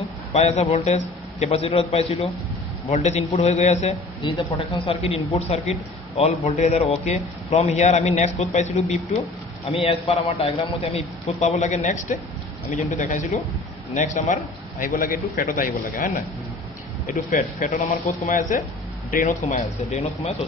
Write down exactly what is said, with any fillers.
পাই আছে ভোল্টেজ কেপাসিটৰত পাইছিলো voltage input হৈ গৈ আছে this is the protection circuit input circuit all voltage are okay from here আমি next কত পাইছিলো beep to আমি as per আমাৰ ডায়াগ্রাম মতে আমি কত পাব লাগে next আমি যেনটো দেখাইছিলো next আমাৰ আহিব লাগে টু ফেটত আহিব লাগে হয় না এটো ফেট ফেটত আমাৰ কত কমাই আছে ড্ৰেইনত কমাই আছে ড্ৰেইনত কমাই